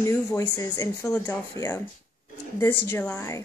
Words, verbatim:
New Voices in Philadelphia this July.